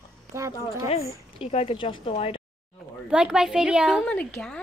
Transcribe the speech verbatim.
Dad, okay. You gotta adjust the light. Like my video. You're filming again?